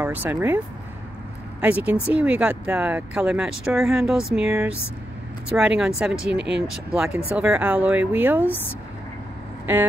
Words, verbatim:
power sunroof. As you can see, we got the color matched door handles, mirrors. It's riding on seventeen inch black and silver alloy wheels. And